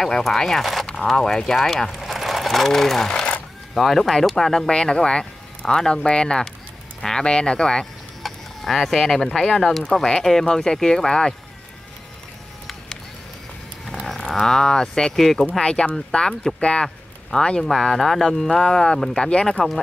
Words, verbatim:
quẹo phải nha, đó, quẹo trái nè, lui nè. Rồi lúc này đút nâng ben nè các bạn, đó, nâng ben nè, hạ ben nè các bạn. À, xe này mình thấy nó nâng có vẻ êm hơn xe kia các bạn ơi. À, xe kia cũng hai trăm tám mươi k, đó, nhưng mà nó nâng nó, mình cảm giác nó không